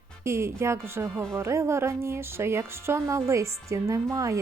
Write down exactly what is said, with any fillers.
І, як вже говорила раніше, якщо на листі немає